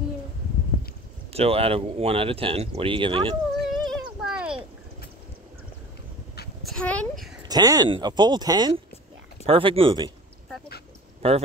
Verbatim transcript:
So out of one out of ten, what are you giving it? Like ten. Ten? A full ten? Yeah. Perfect movie. Perfect.